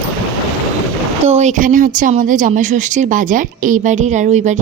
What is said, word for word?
তো এখানে হচ্ছে আমাদের জামাই ষষ্ঠীর বাজার, এই বাড়ির আর ওই বাড়ির